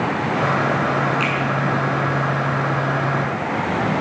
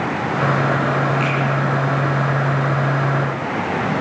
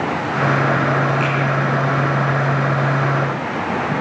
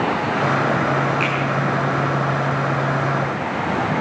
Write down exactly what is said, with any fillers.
(no speech)